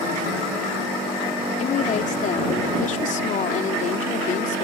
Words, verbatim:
It relates that fish was small and in danger of being